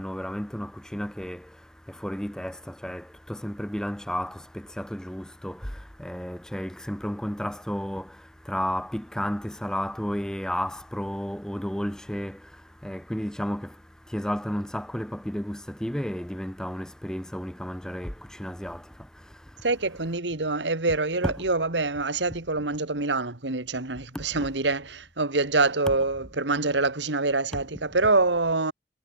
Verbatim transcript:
hanno veramente una cucina che è fuori di testa, cioè è tutto sempre bilanciato, speziato giusto, eh, c'è il- sempre un contrasto tra piccante, salato e aspro o dolce, eh, quindi diciamo che ti esaltano un sacco le papille gustative e diventa un'esperienza unica mangiare cucina asiatica. Sai che condivido, è vero, io, lo- io, vabbè, asiatico l'ho mangiato a Milano, quindi cioè, non è che possiamo dire ho viaggiato per mangiare la cucina vera asiatica, però